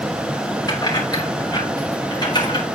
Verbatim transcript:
(no speech)